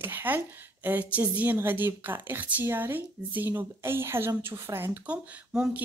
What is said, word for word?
الحال التزيين غادي يبقى اختياري، زينوا باي حاجه متوفره عندكم. ممكن